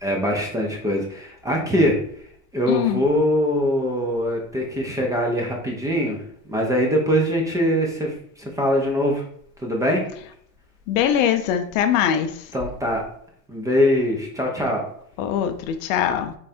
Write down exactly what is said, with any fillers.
É bastante coisa. Aqui, eu Hum, vou ter que chegar ali rapidinho, mas aí depois a gente se, se fala de novo, tudo bem? beleza, até mais. Então tá. Um beijo, tchau, tchau. Outro, tchau.